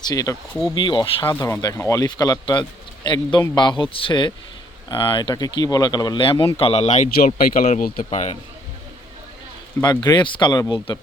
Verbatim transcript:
এটা খুবই অসাধারণ, দেখেন অলিভ কালারটা একদম, বা হচ্ছে এটাকে কি বলা কালার, লেমন কালার, লাইট জলপাই কালার বলতে পারেন, বা গ্রেপস কালার বলতে পারেন।